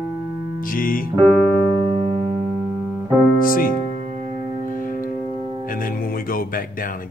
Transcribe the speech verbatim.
G, C. And then when we go back down again,